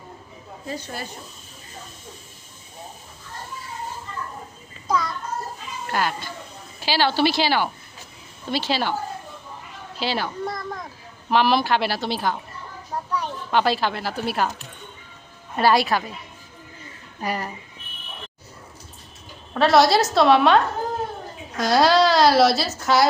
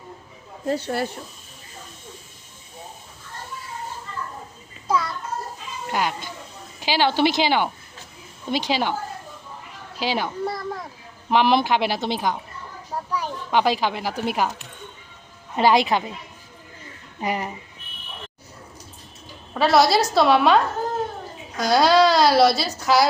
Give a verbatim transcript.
এসো এসো কাক খেয়ে নাও তুমি খেয়ে নাও তুমি খেয়ে নাও খেয়ে নাও মাম্মাম খাবে না তুমি খাও পাপাই খাবে না তুমি খাও রাই খাবে হ্যাঁ ওটা লজেন্স তো মাম্মা হ্যাঁ লজেন্স খায়